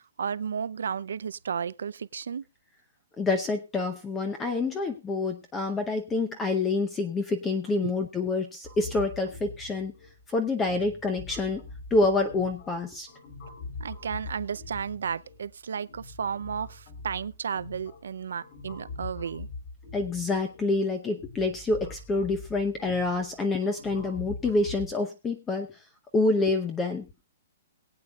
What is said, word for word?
or more grounded historical fiction? That's a tough one. I enjoy both, um, but I think I lean significantly more towards historical fiction for the direct connection to our own past. I can understand that it's like a form of time travel in my in a way. Exactly, like it lets you explore different eras and understand the motivations of people who lived then.